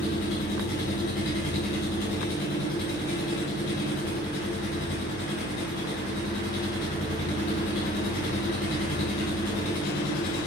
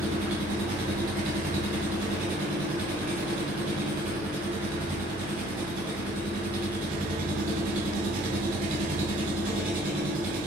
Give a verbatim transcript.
(no speech)